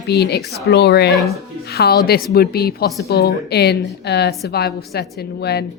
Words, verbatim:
been exploring how this would be possible in a survival setting when